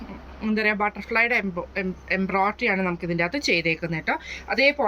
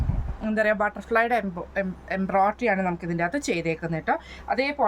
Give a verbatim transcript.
എന്താ പറയുക ബട്ടർഫ്ലൈയുടെ എംബ്രോ എംബ്രോയിഡറിയാണ് നമുക്കിതിൻ്റെ അകത്ത് ചെയ്തേക്കുന്നത് കേട്ടോ. അതേപോലെ